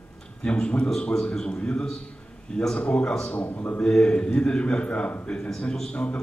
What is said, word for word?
temos muitas coisas resolvidas, e essa colocação, quando a B R, líder de mercado, pertencente ao sistema